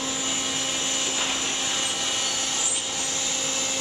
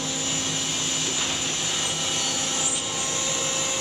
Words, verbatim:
(no speech)